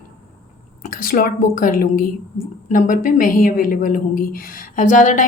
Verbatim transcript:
का slot book कर लूँगी, नंबर पे मैं ही अवेलेबल होंगी। अब ज़्यादा टाइम